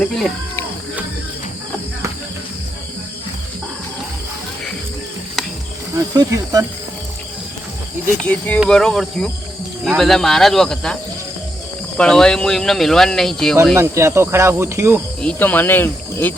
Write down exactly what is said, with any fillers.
Pilih. શું થયું તન? એ તો જે થયું બરોબર થયું. એ બધા મારા જ વખત હતા, પણ હવે હું એમને મિલવાનું નહીં છે. પણ મને ક્યાં તો ખરા હું થયું એ તો મને એ